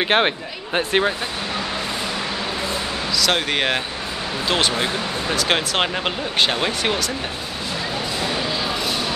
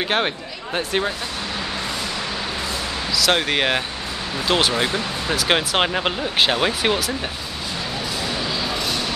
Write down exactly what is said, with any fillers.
We're going. Let's see where it takes us. So the, uh, the doors are open. Let's go inside and have a look, shall we? See what's in there.